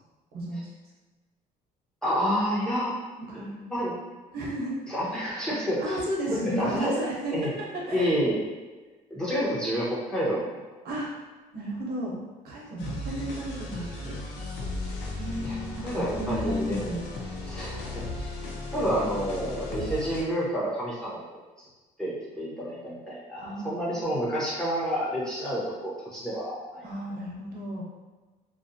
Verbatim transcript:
ああ、いや、まあ、あんまり話しますけど、ああ、そうですね、そうですね、あの、ありがとうございます。ええ、いいどちらかというと自分は北海道のあ、なるほど。北海道、北海道行かれたことなくて。えいや、北海道はやっぱ北海道ありり、ええ、ます。北海道はあの、やっぱ伊勢神宮から神様を祀ってきていただいたみたいな、そんなにその昔から歴史のあるとこ土地ではないのああ、なでるほど。